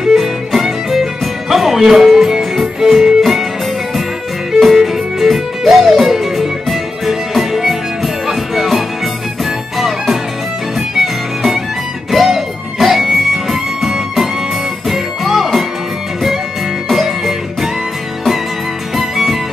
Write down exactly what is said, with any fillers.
Come on, y'all.